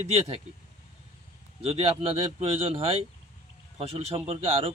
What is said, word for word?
দিয়ে থাকি। যদি আপনাদের প্রয়োজন হয় ফসল সম্পর্কে আরও